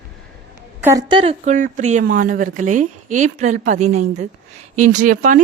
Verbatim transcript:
கர்த்தருக்குள் பிரியமானவர்களே, ஏப்ரல் பதினைந்து இன்றைய பணி